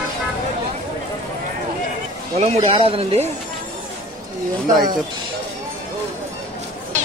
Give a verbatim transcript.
పొలముడి ఆరాధన అండి.